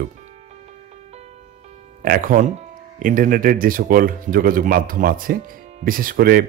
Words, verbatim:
এখন ইন্টারনেটের যে সকল যোগাযোগ মাধ্যম আছে, বিশেষ করে